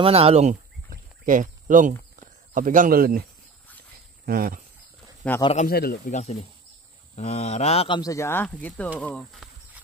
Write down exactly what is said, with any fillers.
Mana lung? Oke, lung. Kau pegang dulu nih. Nah, nah kau rekam saya dulu, pegang sini. Nah, rekam saja ah, gitu.